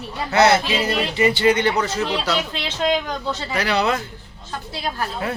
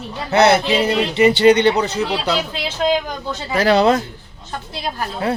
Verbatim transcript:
হ্যাঁ, ট্রেন ছেড়ে দিলে পরে শুয়ে পড়তাম, ফ্রেশ হয়ে বসে থাকি, তাই না বাবা? সব থেকে ভালো।